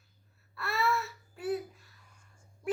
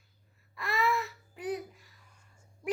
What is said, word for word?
Ah,